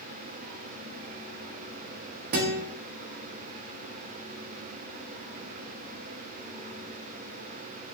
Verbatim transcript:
(no speech)